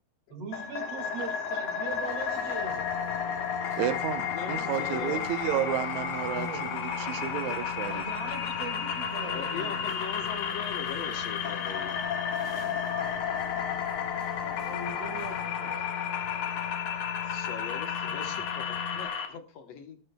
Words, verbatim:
روزبه توف مختل بیا بالا دیگه. ارفان این خاطره که یار و من ناراحت شده چی شده براش تعریف کن. بیا آخه نازم داره داره شده. شایان خدا شکر پایین